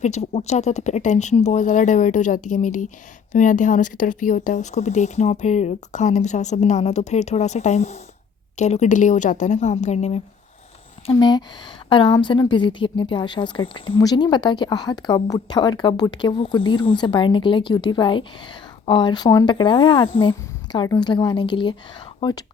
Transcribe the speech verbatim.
फिर जब उठ जाता है तो फिर अटेंशन बहुत ज़्यादा डाइवर्ट हो जाती है मेरी, फिर मेरा ध्यान उसकी तरफ भी होता है, उसको भी देखना और फिर खाने में साथ साथ बनाना, तो फिर थोड़ा सा टाइम कह लो कि डिले हो जाता है ना काम करने में। मैं आराम से ना बिज़ी थी अपने प्यार शार कट करने। मुझे नहीं पता कि आहद कब उठा और कब उठ के वो खुद ही रूम से बाहर निकला क्यूटी पे आए और फ़ोन पकड़ा हुआ है हाथ में कार्टून्स लगवाने के लिए, और